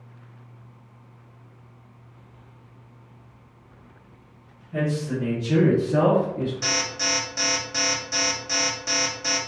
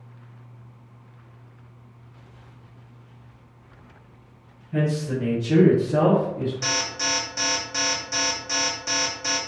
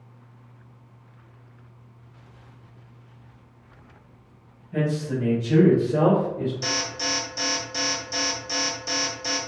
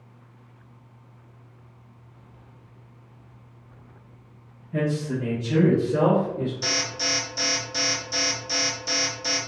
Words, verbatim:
Hence the nature itself is